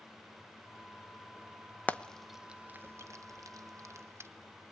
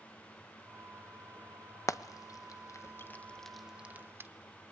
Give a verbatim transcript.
(no speech)